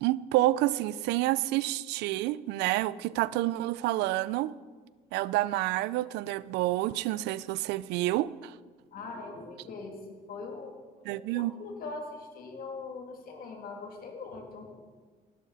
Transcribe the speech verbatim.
Um pouco assim, sem assistir, né? O que tá todo mundo falando é o da Marvel, Thunderbolt. Não sei se você viu. Ah, eu vi esse. Foi o Você viu? último que eu assisti no, no cinema. Gostei muito.